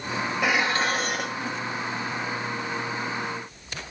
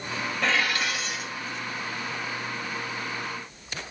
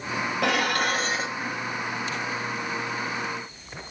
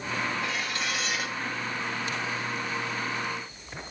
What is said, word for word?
(no speech)